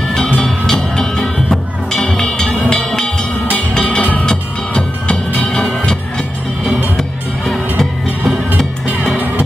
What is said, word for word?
(no speech)